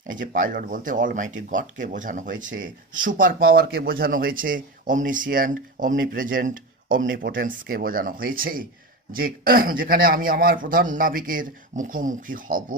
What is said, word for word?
এই যে পাইলট বলতে অলমাইটি গডকে বোঝানো হয়েছে, সুপার পাওয়ারকে বোঝানো হয়েছে, অমনিসিয়েন্ট, অমনিপ্রেজেন্ট, অমনিপোটেন্সকে বোঝানো হয়েছে, যে যেখানে আমি আমার প্রধান নাবিকের মুখোমুখি হব।